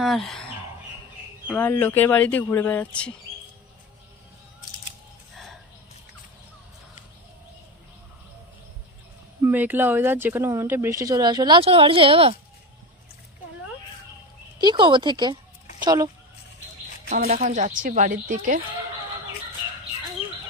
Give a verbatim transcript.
আর আমার লোকের বাড়িতে ঘুরে বেড়াচ্ছি। মেঘলা ওয়েদার, যে কোনো মোমেন্টে বৃষ্টি চলে আসবে। লাল চলো বাড়ি যাই বাবা। কি করবো থেকে, চলো আমরা এখন যাচ্ছি বাড়ির দিকে।